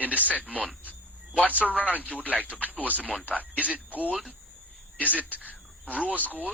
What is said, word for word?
in the said month, what's the rank you would like to close the month at? Is it gold? Is it rose gold?